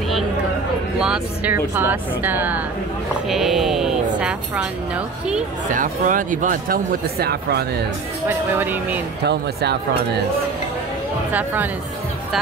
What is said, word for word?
Lobster pasta. Okay, oh. Saffron gnocchi? Saffron? Yvonne, tell them what the saffron is. Wait, wait, what do you mean? Tell them what saffron is. Saffron is